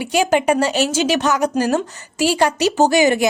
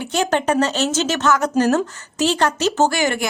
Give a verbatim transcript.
പെട്ടെന്ന് എഞ്ചിന്റെ ഭാഗത്തു നിന്നും തീ കത്തി പുകയുരുകയായി.